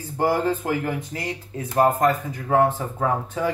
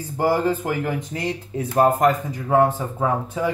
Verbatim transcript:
These burgers, what you're going to need is about five hundred grams of ground turkey.